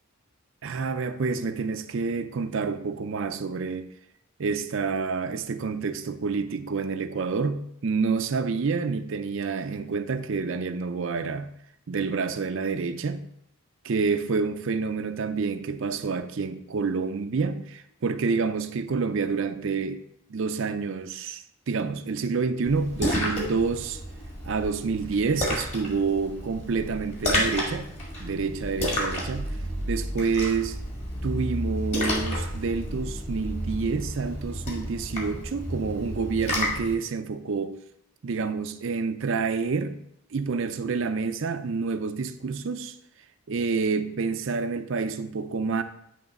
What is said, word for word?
Ah, vea, pues me tienes que contar un poco más sobre esta, este contexto político en el Ecuador. No sabía ni tenía en cuenta que Daniel Noboa era del brazo de la derecha, que fue un fenómeno también que pasó aquí en Colombia, porque digamos que Colombia durante los años, digamos, el siglo veintiuno, dos mil dos a dos mil diez, estuvo completamente a la derecha, derecha, derecha, derecha. Después tuvimos del dos mil diez al dos mil dieciocho como un gobierno que se enfocó, digamos, en traer y poner sobre la mesa nuevos discursos, eh, pensar en el país un poco más